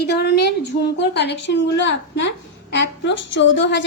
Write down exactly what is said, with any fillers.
এই ধরনের ঝুমকোর কালেকশনগুলো আপনার এক প্রোশ চৌদ্দ হাজার